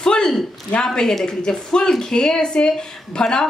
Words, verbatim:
full यहाँ पे ये देख लीजिए फुल घेर से भरा